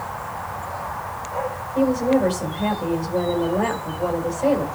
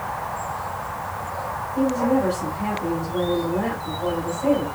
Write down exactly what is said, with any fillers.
He was never so happy as when in the lap of one of the sailors.